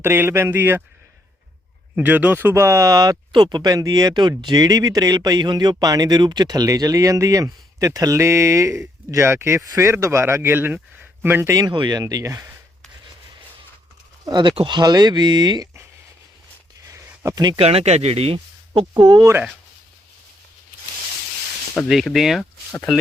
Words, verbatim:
ਤਰੇਲ ਪੈਂਦੀ ਆ ਜਦੋਂ ਸੁਬਾਹ ਧੁੱਪ ਪੈਂਦੀ ਹੈ ਤੇ ਉਹ ਜਿਹੜੀ ਵੀ ਤਰੇਲ ਪਈ ਹੁੰਦੀ ਉਹ ਪਾਣੀ ਦੇ ਰੂਪ 'ਚ ਥੱਲੇ ਚਲੀ ਜਾਂਦੀ ਹੈ ਅਤੇ ਥੱਲੇ ਜਾ ਕੇ ਫਿਰ ਦੁਬਾਰਾ ਗਿੱਲ ਮੇਨਟੇਨ ਹੋ ਜਾਂਦੀ ਹੈ। ਆ ਦੇਖੋ ਹਾਲੇ ਵੀ ਆਪਣੀ ਕਣਕ ਹੈ ਜਿਹੜੀ ਉਹ ਕੋਰ ਹੈ। ਆਪਾਂ ਦੇਖਦੇ ਹਾਂ ਥੱਲੇ